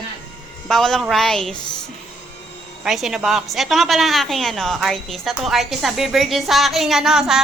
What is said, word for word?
Bawal ang rice. Rice in a box. Ito nga pala ang aking ano, artist. Ito artist na bibirgin sa aking ano, sa